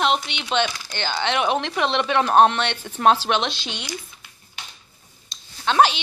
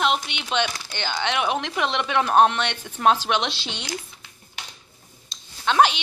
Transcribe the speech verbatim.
healthy, but I only put a little bit on the omelets. It's mozzarella cheese. I might eat